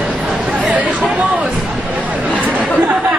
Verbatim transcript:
Hummus.